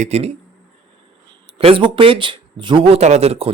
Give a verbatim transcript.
তিনি। Facebook page ধ্রুব তারাদের খোঁজ